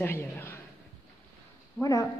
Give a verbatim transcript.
derrière. Voilà.